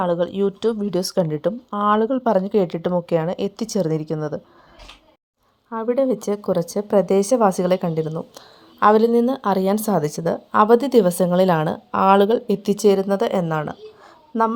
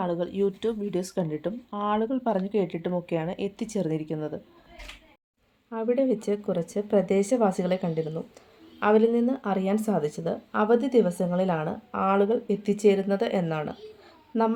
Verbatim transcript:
ആളുകൾ YouTube videos കണ്ടിട്ടും ആളുകൾ പറഞ്ഞു കേട്ടിട്ടുമൊക്കെയാണ് എത്തിച്ചേർന്നിരിക്കുന്നത്. അവിടെ വെച്ച് കുറച്ച് പ്രദേശവാസികളെ കണ്ടിരുന്നു. അവരിൽ നിന്ന് അറിയാൻ സാധിച്ചത് അവധി ദിവസങ്ങളിലാണ് ആളുകൾ എത്തിച്ചേരുന്നത് എന്നാണ്.